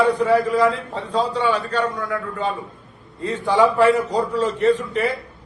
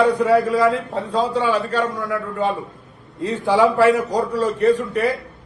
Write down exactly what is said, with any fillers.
TRS నాయకులు కానీ పది సంవత్సరాల అధికారంలో ఉన్నటువంటి వాళ్ళు ఈ స్థలం పైన కోర్టులో కేసుంటే